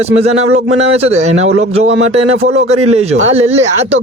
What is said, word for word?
મજાના વ્લોગ બનાવે છે તો એના વ્લોગ જોવા માટે એને ફોલો કરી લેજો. હા લે લે આ તો